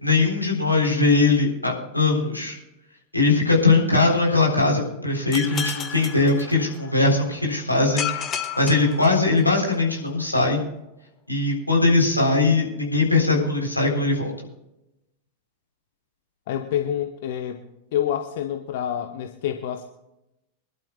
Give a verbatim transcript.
nenhum de nós vê ele há anos. Ele fica trancado naquela casa com o prefeito, a gente não tem ideia o que, que eles conversam, o que, que eles fazem, mas ele quase, ele basicamente não sai, e quando ele sai, ninguém percebe quando ele sai e quando ele volta. Aí eu pergunto, é, eu aceno para, nesse tempo,